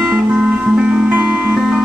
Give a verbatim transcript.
(no speech)